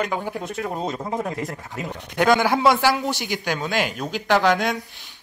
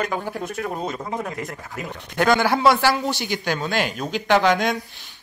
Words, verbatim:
생각해도 실질적으로 이렇게 황방사장이 돼 있으니까 다 가리는 거죠. 대변을 한번 싼 곳이기 때문에 여기다가는